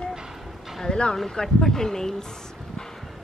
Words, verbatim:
அதெல்லாம் அவனுக்கு கட் பண்ண நெயில்ஸ்.